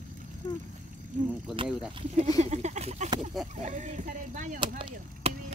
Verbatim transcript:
con deuda.